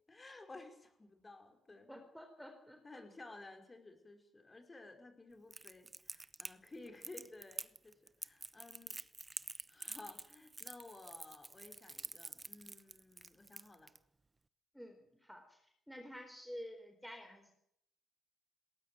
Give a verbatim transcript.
我也想不到，对，它很漂亮，确实确实，而且它平时不飞，啊、可以可以，对，确实，嗯，好，那我我也想一个，嗯，我想好了，嗯，好，那它是家养还是？